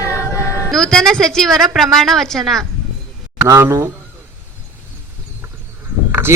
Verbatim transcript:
ನೂತನ ಸಚಿವರ ಪ್ರಮಾಣ ವಚನ. ನಾನು